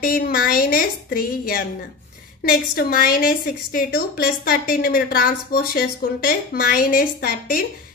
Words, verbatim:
thirteen minus three n. Next minus sixty-two plus thirteen ని మీరు transpose చేసుకుంటే minus thirteen